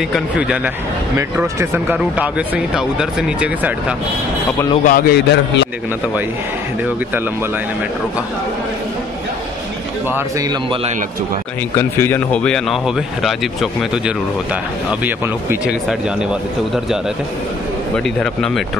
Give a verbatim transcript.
Confusion है, metro station का root आगे से ही था, उधर से नीचे की साइड था, अपन लोग आगे इधर देखना था भाई। देखो कितना लंबा लाइन है मेट्रो का, बाहर से ही लंबा लाइन लग चुका है। कहीं कंफ्यूजन होवे या ना होवे, राजीव चौक में तो जरूर होता है। अभी अपन लोग पीछे की साइड जाने वाले थे, उधर जा रहे थे, बट इधर अपना मेट्रो